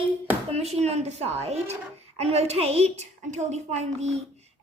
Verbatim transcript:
the machine on the side and rotate until you find the